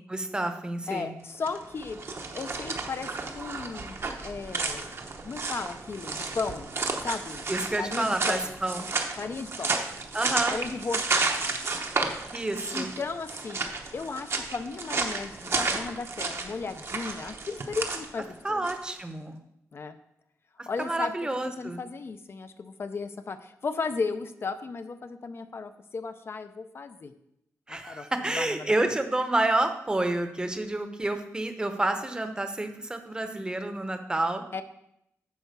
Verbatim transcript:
O staff em si. É, só que eu sei que parece um... É, não fala aquilo, pão, sabe? Isso que eu ia te falar, parece pão. Farinha de pão. Aham. Farinha de rosto. Isso. Então, assim, eu acho que a minha maionese da Terra da Terra, molhadinha, aquilo seria assim. Vai ficar ótimo. É. Vai ficar Olha, maravilhoso. Eu tô fazer isso, hein? Acho que eu vou fazer essa farofa. Vou fazer o stuffing, mas vou fazer também a farofa. Se eu achar, eu vou fazer. A farofa de banana Eu te dou o maior apoio, que eu te digo que eu, fiz, eu faço jantar cem por cento brasileiro no Natal. É.